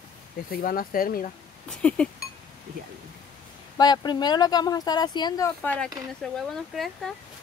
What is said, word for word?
Eso iban a hacer, mira. Vaya, primero lo que vamos a estar haciendo para que nuestro huevo nos crezca